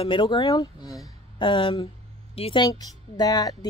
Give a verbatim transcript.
middle ground. Mm-hmm. Um, do you think that the